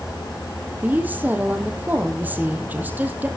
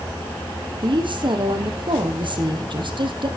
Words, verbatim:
These settle on the floor, you see, just as